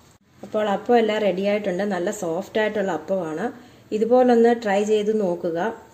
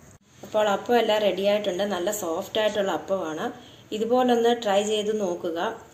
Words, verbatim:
അപ്പോൾ അപ്പം എല്ലാം റെഡി ആയിട്ടുണ്ട്. നല്ല സോഫ്റ്റ് ആയിട്ടുള്ള അപ്പമാണ്. ഇതുപോലൊന്ന് ട്രൈ ചെയ്ത് നോക്കുക.